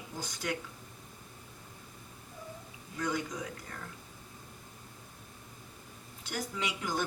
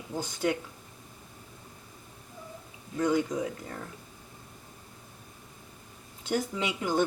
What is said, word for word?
will stick really good there. Just making a little